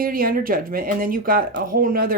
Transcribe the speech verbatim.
under judgment, and then you've got a whole nother